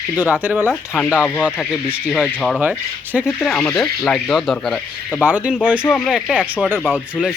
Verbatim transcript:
কিন্তু রাতের বেলা ঠান্ডা আবহাওয়া থাকে, বৃষ্টি হয়, ঝড় হয়, সেক্ষেত্রে আমাদের লাইট দেওয়ার দরকার হয়। তো বারো দিন বয়সেও আমরা একটা একশো ওয়াটের বাল্ব ঝুলাই